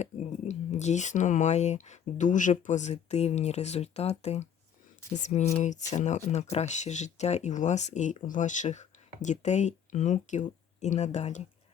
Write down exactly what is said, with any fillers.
дійсно має дуже позитивні результати. Змінюється на, на краще життя і у вас, і у ваших дітей, внуків і надалі.